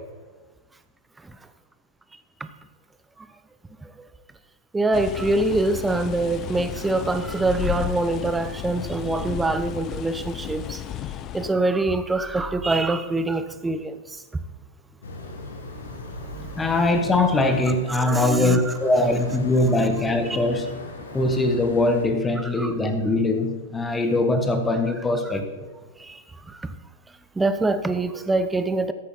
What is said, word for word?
Yeah, it really is, and it makes you consider your own interactions and what you value in relationships. It's a very introspective kind of reading experience. Uh, it sounds like it. I'm always uh, intrigued by characters who sees the world differently than we do. Uh, it opens up a new perspective. Definitely, it's like getting a